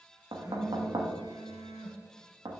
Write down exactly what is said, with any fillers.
(no speech)